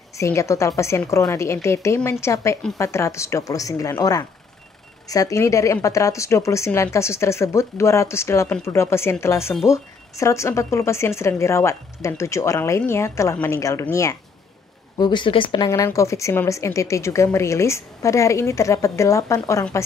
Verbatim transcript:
sehingga total pasien corona di N T T mencapai empat ratus dua puluh sembilan orang. Saat ini dari empat ratus dua puluh sembilan kasus tersebut, dua ratus delapan puluh dua pasien telah sembuh, seratus empat puluh pasien sedang dirawat, dan tujuh orang lainnya telah meninggal dunia. Gugus Tugas Penanganan COVID sembilan belas N T T juga merilis pada hari ini terdapat delapan orang pasien